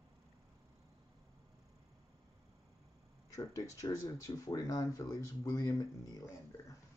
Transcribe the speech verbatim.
Triptychs jersey and two forty-nine for the Leafs, William Nylander.